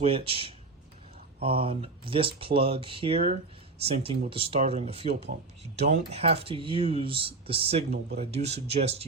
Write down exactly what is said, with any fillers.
switch on this plug here. Same thing with the starter and the fuel pump. You don't have to use the signal, but I do suggest you